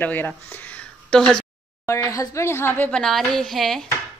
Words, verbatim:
वगैरह। तो हस्बैंड और हस्बैंड यहाँ पे बना रहे हैं